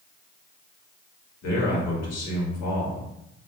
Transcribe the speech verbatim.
There I hope to see him fall.